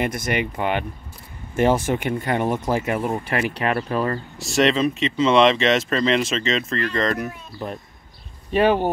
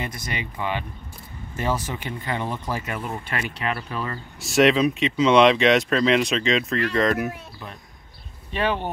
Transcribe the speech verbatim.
Mantis egg pod. They also can kind of look like a little tiny caterpillar. Save them, keep them alive, guys. Praying mantis are good for your garden. But yeah, well.